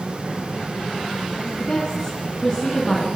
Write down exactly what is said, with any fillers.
Yes, proceed about.